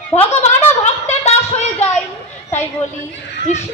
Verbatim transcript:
ভগবানও ভক্তের দাস হয়ে যায়। তাই বলি কৃষ্ণ